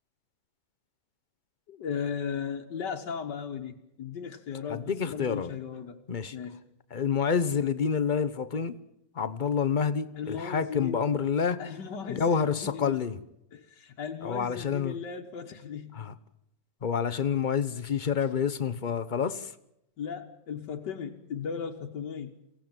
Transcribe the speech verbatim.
أه لا، صعبة أوي دي، اديني اختيارات هديك بس برضه مش اختيارات. هجاوبك. ماشي. ماشي. المعز لدين الله الفطين، عبد الله المهدي، المعز الحاكم بأمر لدين الله، المعز جوهر لدين الله الصقلية. هو المعز لدين علشان الله الفاطمي. هو علشان المعز فيه شارع باسمه فخلاص. لا، الفاطمي، الدولة الفاطمية.